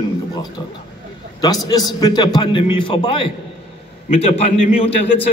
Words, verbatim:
gebracht hat. Das ist mit der Pandemie vorbei. Mit der Pandemie und der Rezession.